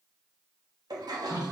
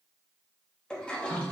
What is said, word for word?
(no speech)